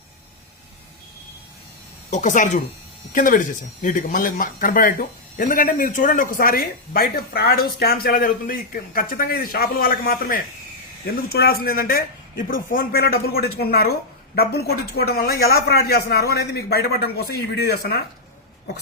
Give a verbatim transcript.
ఒక్కసారి చూడు, కింద పెట్టి చేసాను నీట్గా మళ్ళీ కనపడేట్టు. ఎందుకంటే మీరు చూడండి ఒకసారి బయట ఫ్రాడ్ స్కామ్స్ ఎలా జరుగుతుంది. ఖచ్చితంగా ఇది షాపుల వాళ్ళకి మాత్రమే. ఎందుకు చూడాల్సింది ఏంటంటే ఇప్పుడు ఫోన్ పేలో డబ్బులు కొట్టించుకుంటున్నారు. డబ్బులు కొట్టించుకోవడం వల్ల ఎలా ఫ్రాడ్ చేస్తున్నారు అనేది మీకు బయటపడడం కోసం ఈ వీడియో చేస్తున్నా.